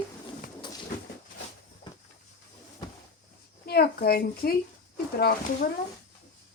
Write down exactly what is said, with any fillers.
М'якенький, підрахувано.